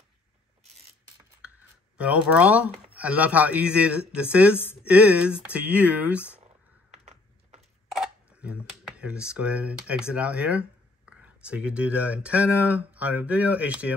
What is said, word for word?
But overall, I love how easy this is, is to use. And here, let's go ahead and exit out here. So you can do the antenna, audio, video, H D M I.